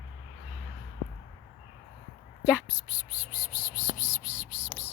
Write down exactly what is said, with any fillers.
Gel. Pis, pis, pis, pis, pis, pis, pis, pis.